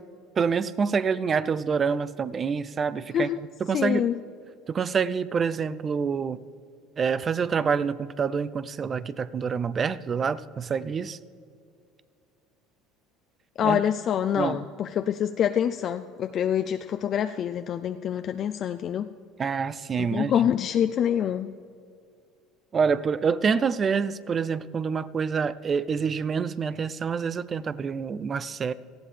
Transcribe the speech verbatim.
pelo menos tu consegue alinhar teus doramas também, sabe? Ficar em... Tu consegue, Sim. tu consegue, por exemplo, é, fazer o trabalho no computador enquanto o celular aqui tá com o dorama aberto do lado? Tu consegue isso? É, Olha só, não, não. porque eu preciso ter atenção. Eu, eu edito fotografias, então tem que ter muita atenção, entendeu? Ah, sim, eu Não tem como de imagino. jeito nenhum. Olha, por- eu tento às vezes, por exemplo, quando uma coisa é, exige menos minha atenção, às vezes eu tento abrir um- uma série